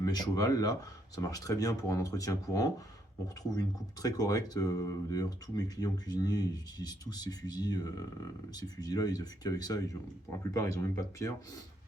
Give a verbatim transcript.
mèche ovale là, ça marche très bien pour un entretien courant. On retrouve une coupe très correcte. Euh, D'ailleurs, tous mes clients cuisiniers, ils utilisent tous ces fusils, euh, ces fusils-là. Ils affûtent avec ça. Ils ont, pour la plupart, ils n'ont même pas de pierre.